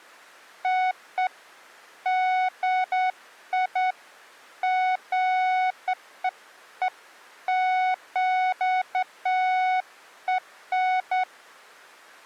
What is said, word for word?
(no speech)